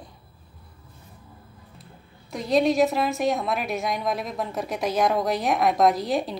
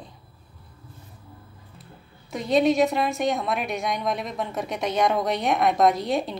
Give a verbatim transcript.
तो ये लीजिए फ्रेंड्स, ये हमारे डिज़ाइन वाले भी बन करके तैयार हो गई है। आप आइए इन